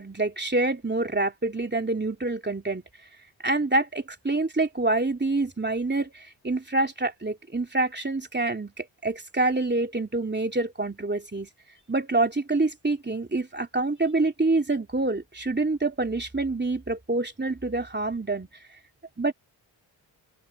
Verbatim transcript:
like shared more rapidly than the neutral content, and that explains like why these minor infrastru- like infractions can c- escalate into major controversies. But logically speaking, if accountability is a goal, shouldn't the punishment be proportional to the harm done? But